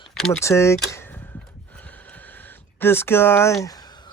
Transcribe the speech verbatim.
I'm gonna take this guy.